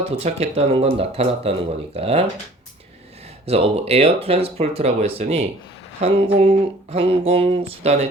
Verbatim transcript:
도착했다는 건 나타났다는 거니까. 그래서 of air transport라고 했으니 항공 항공 수단의